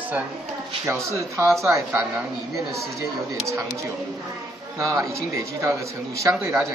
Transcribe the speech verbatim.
表示它在胆囊里面的时间有点长久，那已经累积到一个程度，相对来讲。